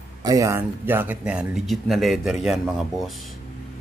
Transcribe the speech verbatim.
Ayan, jacket na yan. Legit na leather yan mga boss.